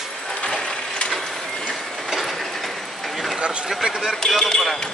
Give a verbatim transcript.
Carlos, siempre hay que tener cuidado para